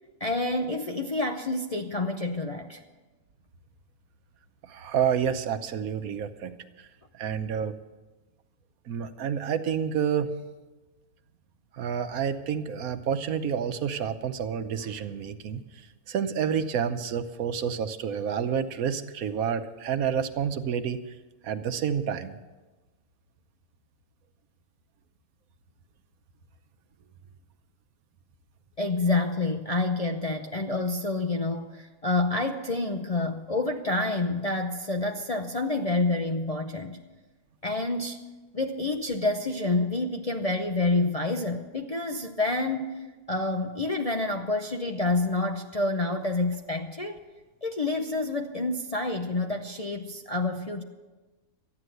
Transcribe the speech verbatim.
And if if we actually stay committed to that. Uh, yes, absolutely, you're correct. And uh, m- and I think uh, uh, I think opportunity also sharpens our decision making, since every chance uh, forces us to evaluate risk, reward, and a responsibility at the same time. Exactly, I get that, and also, you know, uh, I think uh, over time that's uh, that's uh, something very very important. And with each decision, we became very very wiser because when um, even when an opportunity does not turn out as expected, it leaves us with insight, you know, that shapes our future.